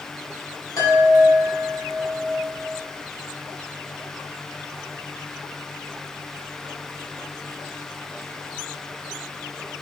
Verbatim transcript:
(no speech)